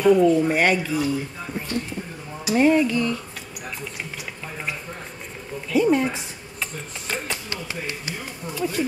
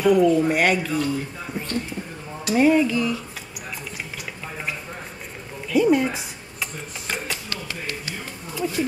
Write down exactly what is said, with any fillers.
Oh, Maggie. Maggie. Hey, Max. What you doing?